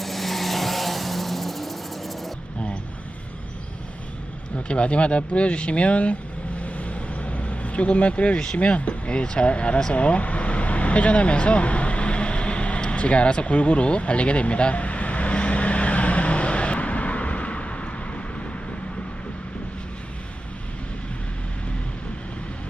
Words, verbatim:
네. 이렇게 마디마다 뿌려주시면, 조금만 뿌려주시면 예, 잘 알아서 회전하면서 제가 알아서 골고루 발리게 됩니다.